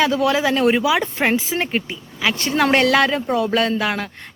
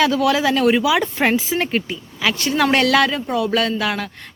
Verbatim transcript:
അതുപോലെ തന്നെ ഒരുപാട് ഫ്രണ്ട്സിനെ കിട്ടി. ആക്ച്വലി നമ്മുടെ എല്ലാവരുടെയും പ്രോബ്ലം എന്താണ്,